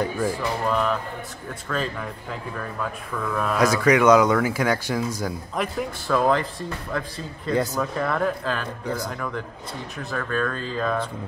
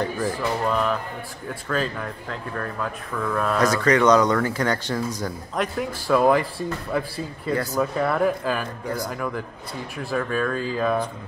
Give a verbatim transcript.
Right. So uh, it's it's great, and I thank you very much for. Uh, Has it created a lot of learning connections? And I think so. I've seen I've seen kids yes. look at it, and uh, yes. I know that teachers are very uh,